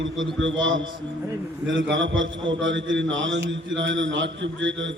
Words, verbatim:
ప్రభువా నేను గణపరచుకోవడానికి నిన్ను ఆనందించిన ఆయన నాట్యం చేయడానికి